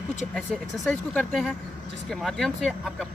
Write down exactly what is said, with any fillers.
कुछ ऐसे एक्सरसाइज को करते हैं जिसके माध्यम से आपका